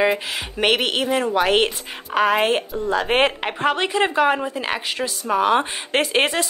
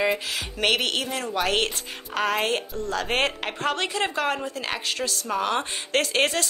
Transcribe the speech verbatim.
maybe even white. I love it. I probably could have gone with an extra small. This is a